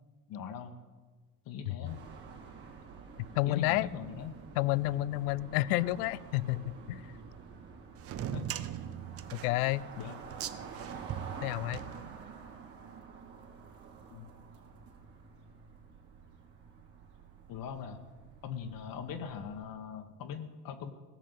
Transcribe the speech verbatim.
Nhỏ đâu, tôi nghĩ thế. Thông Nhớ minh thì nhớ đấy. tưởng thế. Thông minh thông minh thông minh. Đúng đấy. Ok, Được. thấy không ấy. Từ đó ông là ông nhìn ờ, ông biết là hả, ông biết ông có